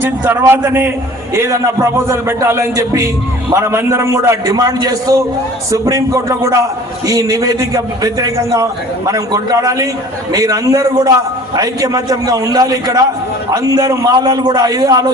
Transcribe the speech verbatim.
తర్వాతనే ఏదన్నా ప్రపోజల్ పెట్టాలని చెప్పి మనమందరం కూడా డిమాండ్ చేస్తూ సుప్రీంకోర్టులో కూడా ఈ నివేదిక వ్యతిరేకంగా మనం కొట్లాడాలి. మీరందరూ కూడా ఐక్యమత్యంగా ఉండాలి. ఇక్కడ అందరూ మాలలు కూడా ఇదే ఆలోచన